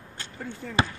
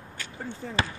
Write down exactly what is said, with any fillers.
Put his there.